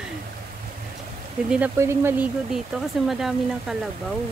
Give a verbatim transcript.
Hindi na pwedeng maligo dito kasi madami ng kalabaw.